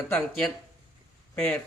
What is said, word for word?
ตั้งเจ็ดแปด